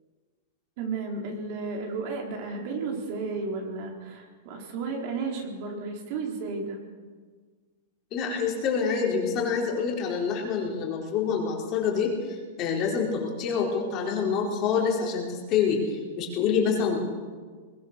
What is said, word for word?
تمام. ال- الرقاق بقى هبله ازاي؟ ولا اصل هو هيبقى ناشف برضه، هيستوي ازاي ده؟ لا هيستوي عادي، بس انا عايزه اقول لك على اللحمه المفرومه المعصجه دي، آه لازم تغطيها وتوطي عليها النار خالص عشان تستوي. مش تقولي مثلا